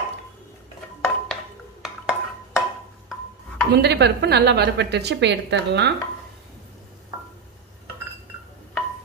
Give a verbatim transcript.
முந்திரி பருப்பு நல்லா வறுபட்டுருச்சு. இப்போ எடுத்துடலாம்.